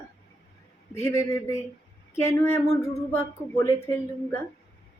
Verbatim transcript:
ভেবে ভেবে কেন এমন রুরু বাক্য বলে ফেললুম গা।